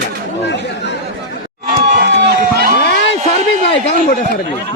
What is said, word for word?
service ভাই কেমন বটে সার্ভিস